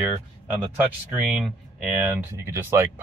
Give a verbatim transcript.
here on the touch screen, and you could just like